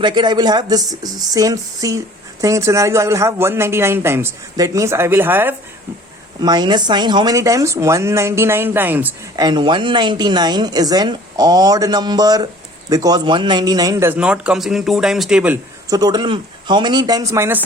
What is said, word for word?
bracket I will have this same C thing scenario, I will have one ninety-nine times. That means I will have minus sign how many times? one ninety-nine times. And one ninety-nine is an odd number because one ninety-nine does not comes in two times table. So total how many times minus